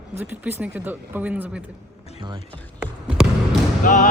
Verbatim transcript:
За підписників повинен забити. Давай.